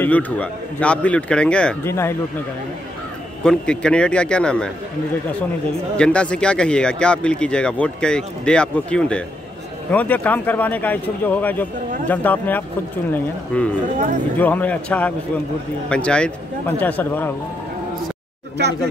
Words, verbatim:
लूट हुआ, तो आप भी लूट करेंगे? जी नहीं, लूट नहीं करेंगे। कौन कैंडिडेट का क्या नाम है? कैंडिडेट का सोनी देवी। जनता से क्या कहिएगा, क्या अपील कीजिएगा? वोट के दे आपको, क्यों दे? क्यों दे? काम करवाने का इच्छुक जो होगा, जो जनता अपने आप खुद चुन लेंगे ना, जो हमें अच्छा है उसको हम वोट दिए। पंचायत पंचायत सर भरा हुआ।